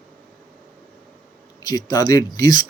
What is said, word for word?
যে তাদের ডিস্ক